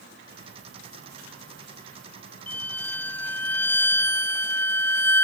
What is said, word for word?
(no speech)